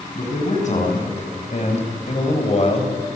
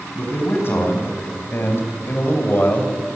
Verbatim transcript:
But they went on, and in a little while